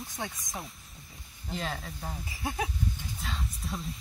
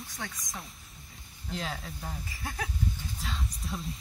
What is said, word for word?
Looks like soap. Okay. Yeah, it does. It does, totally.